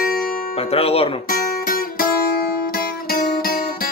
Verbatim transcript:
para entrar al horno.